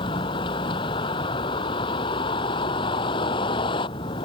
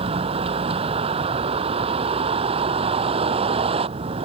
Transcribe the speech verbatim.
(no speech)